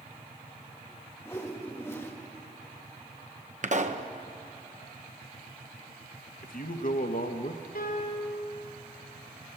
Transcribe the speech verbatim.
If you will go along with